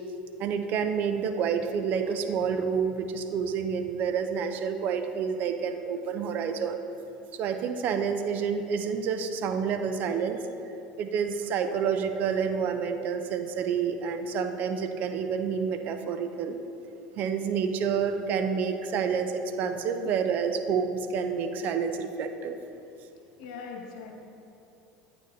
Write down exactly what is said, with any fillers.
and it can make the quiet feel like a small room which is closing in, whereas natural quiet feels like an open horizon. So I think silence isn't isn't just sound level silence. It is psychological, environmental, sensory, and sometimes it can even mean metaphorical. Hence, nature can make silence expansive, whereas homes can make silence reflective. Yeah, exactly.